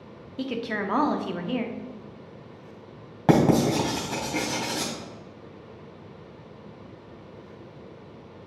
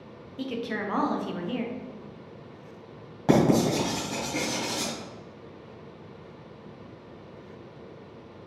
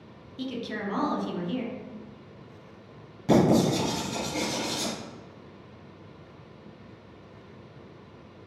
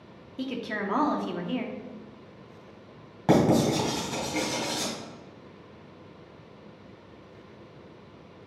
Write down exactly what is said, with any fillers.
He could cure them all if he were here.